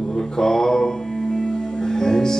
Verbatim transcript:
Recall